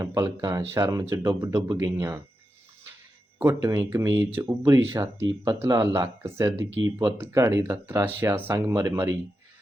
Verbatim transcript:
ਪਲਕਾਂ ਸ਼ਰਮ 'ਚ ਡੁੱਬ ਡੁੱਬ ਗਈਆਂ। ਘੁੱਟਵੀਂ ਕਮੀਜ਼ 'ਚ ਉੱਭਰੀ ਛਾਤੀ, ਪਤਲਾ ਲੱਕ, ਸਿੱਧਕੀ ਪੁੱਤ ਘਾੜੀ ਦਾ ਤਰਾਸ਼ਿਆ ਸੰਗ ਮਰ ਮਰੀ।